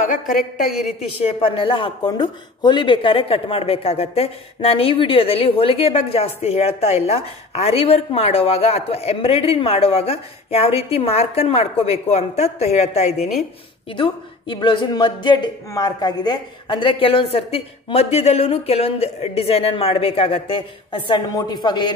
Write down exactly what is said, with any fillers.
ಆಗ ಕರೆಕ್ಟಾಗಿ ಈ ರೀತಿ ಶೇಪನ್ನೆಲ್ಲ ಹಾಕ್ಕೊಂಡು ಹೊಲಿಬೇಕಾದ್ರೆ ಕಟ್ ಮಾಡಬೇಕಾಗತ್ತೆ. ನಾನು ಈ ವಿಡಿಯೋದಲ್ಲಿ ಹೊಲಿಗೆ ಬಗ್ಗೆ ಜಾಸ್ತಿ ಹೇಳ್ತಾ ಇಲ್ಲ, ಆರಿ ವರ್ಕ್ ಮಾಡೋವಾಗ ಅಥವಾ ಎಂಬ್ರಾಯ್ಡ್ರಿ ಮಾಡೋವಾಗ ಯಾವ ರೀತಿ ಮಾರ್ಕನ್ನು ಮಾಡ್ಕೋಬೇಕು ಅಂತ ಹೇಳ್ತಾ ಇದ್ದೀನಿ. ಇದು ಈ ಬ್ಲೌಸಿನ ಮಧ್ಯ ಮಾರ್ಕ್ ಆಗಿದೆ. ಅಂದರೆ ಕೆಲವೊಂದು ಸರ್ತಿ ಮಧ್ಯದಲ್ಲೂ ಕೆಲವೊಂದು ಡಿಸೈನನ್ನು ಮಾಡಬೇಕಾಗತ್ತೆ. ಸಣ್ಣ ಮೋಟಿಫ್ ಆಗಲಿ